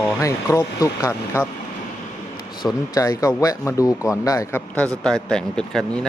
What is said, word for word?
ขอให้ครบทุกคันครับสนใจก็แวะมาดูก่อนได้ครับถ้าสไตล์แต่งเป็นคันนี้นะ